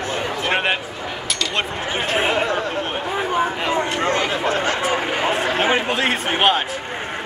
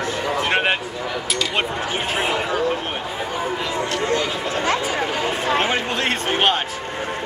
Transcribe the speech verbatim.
You know that the wood from a blue tree will curve the wood. Nobody believes me, watch.